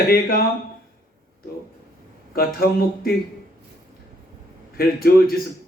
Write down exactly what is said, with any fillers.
काम तो कथम मुक्ति, फिर जो जिस